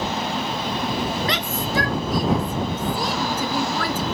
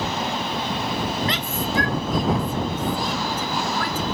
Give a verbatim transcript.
Mister Venus seemed to be pointing